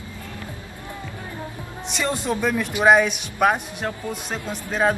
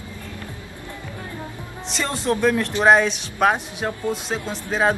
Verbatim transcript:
Se eu souber misturar esses passos, já posso ser considerado